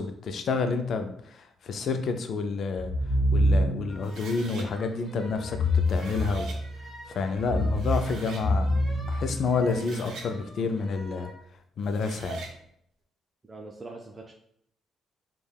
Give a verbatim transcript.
بتشتغل انت في السيركتس وال وال والاردوينو والحاجات دي انت بنفسك كنت بتعملها و... فيعني لا الموضوع في الجامعة احس ان هو لذيذ اكتر بكتير من ال- المدرسة يعني. لا انا الصراحه لسه ما خدتش